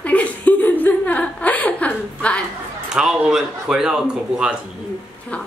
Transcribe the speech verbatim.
那个声音真的很烦。好，我们回到恐怖话题。嗯，好。